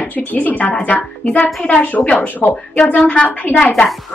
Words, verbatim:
去提醒一下大家，你在佩戴手表的时候，要将它佩戴在